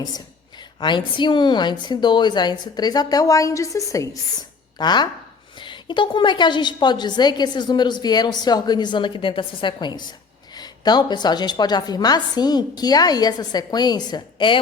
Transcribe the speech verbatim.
A índice um, a índice dois, a índice três, até o A índice seis, tá? Então, como é que a gente pode dizer que esses números vieram se organizando aqui dentro dessa sequência? Então, pessoal, a gente pode afirmar, sim, que aí essa sequência é